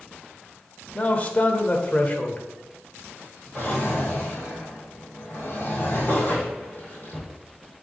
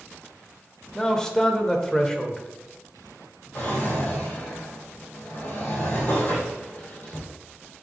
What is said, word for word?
Now stand on that threshold.